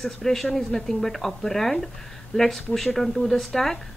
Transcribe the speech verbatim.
expression is nothing but operand. Let's push it onto the stack.